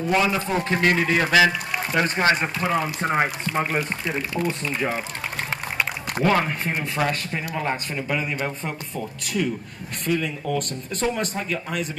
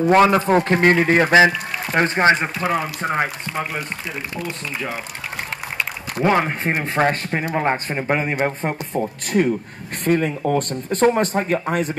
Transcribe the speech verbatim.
Wonderful community event those guys have put on tonight. Smugglers did an awesome job. One, feeling fresh, feeling relaxed, feeling better than you've ever felt before. Two, feeling awesome. It's almost like your eyes are